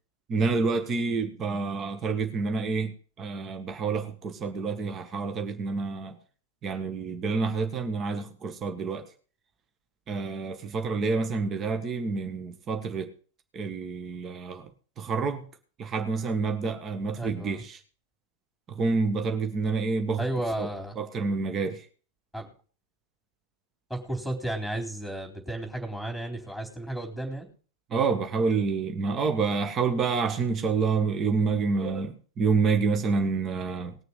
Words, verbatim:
ان انا دلوقتي بتارجت ان انا ايه، أه بحاول اخد كورسات دلوقتي، هحاول اتارجت ان انا يعني البلان اللي انا حاططها ان انا عايز اخد كورسات دلوقتي. أه في الفتره اللي هي مثلا بتاعتي من فتره التخرج لحد مثلا ما ابدا ما ادخل ايوه الجيش، اكون بتارجت ان انا ايه باخد ايوه. كورسات في اكتر من مجال. أ- الكورسات يعني عايز بتعمل حاجه معينه يعني، فعايز تعمل حاجه قدام يعني. اه بحاول، ما اه بحاول بقى عشان ان شاء الله يوم ما اجي، يوم ما اجي مثلا